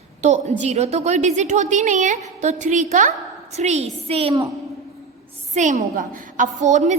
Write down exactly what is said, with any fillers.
तो जीरो तो कोई डिजिट होती नहीं है, तो थ्री का थ्री सेम सेम होगा। अब फोर में